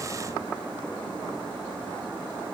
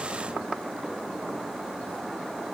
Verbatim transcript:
(no speech)